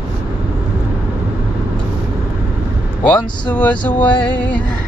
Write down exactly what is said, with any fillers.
Once there was a way